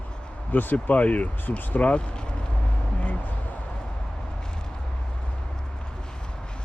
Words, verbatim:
досипаю субстрат.